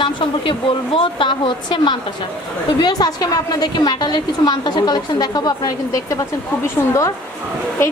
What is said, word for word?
দাম সম্পর্কে বলবো তা হচ্ছে মানতাসা। তো ভিউয়ার্স আজকে আমি আপনাদেরকে মেটালের কিছু মানতাসা কালেকশন দেখাবো। আপনারা কিন্তু দেখতে পাচ্ছেন খুবই সুন্দর।